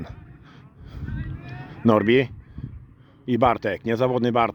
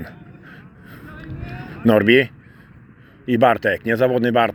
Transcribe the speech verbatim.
Norbi i Bartek, niezawodny Bartek.